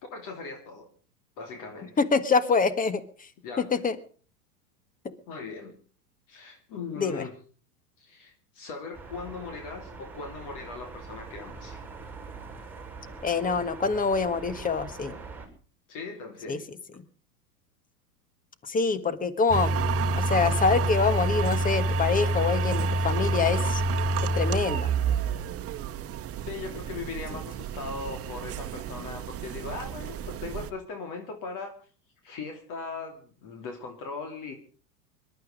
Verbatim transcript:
tú rechazarías todo, básicamente. Ya fue. Ya. Muy bien. Dime. Mm, ¿Saber cuándo morirás o cuándo morirá la persona que amas? Eh, no, no, ¿cuándo voy a morir yo? Sí, Sí, sí, también. sí, sí. Sí, porque como, o sea, saber que va a morir, no sé, tu pareja o alguien de tu familia es, es tremendo. Sí, yo creo que viviría más asustado por esa persona porque digo, ah, bueno, pues tengo hasta este momento para fiesta, descontrol y